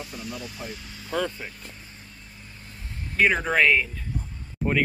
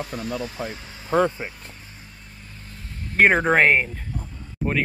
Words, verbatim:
in a metal pipe. Perfect. Get her drained. What do you